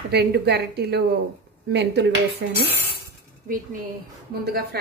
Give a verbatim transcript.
రెండు గరిటెలు మెంతులు వేసాను. వీటిని ముందుగా ఫ్రై